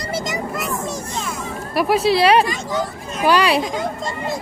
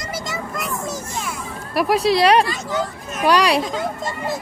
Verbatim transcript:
Mommy, don't push me yet. Don't push you yet? Why?